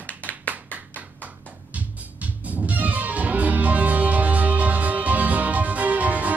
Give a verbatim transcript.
(no speech)